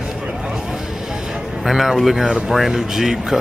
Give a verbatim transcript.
Right now we're looking at a brand new Jeep